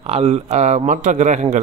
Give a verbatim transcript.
அல் மற்ற கிரகங்கள்